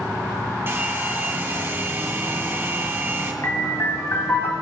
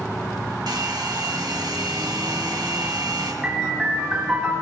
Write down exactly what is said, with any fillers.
(no speech)